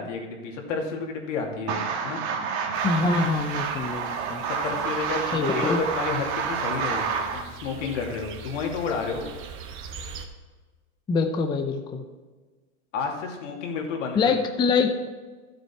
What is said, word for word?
आती है एक डिब्बी, सत्तर अस्सी रुपये की डिब्बी आती है सत्तर अस्सी रुपये तुम्हारी हर चीज़ सही है। स्मोकिंग कर रहे हो, धुआं ही तो उड़ा रहे हो। बिल्कुल भाई बिल्कुल। आज से स्मोकिंग बिल्कुल बंद। Like like